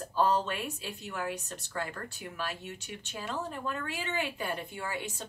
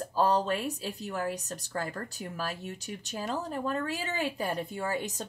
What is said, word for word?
always, if you are a subscriber to my YouTube channel, and I want to reiterate that if you are a subscriber